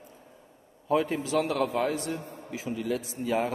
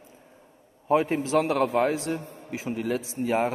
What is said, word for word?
Heute in besonderer Weise, wie schon die letzten Jahre,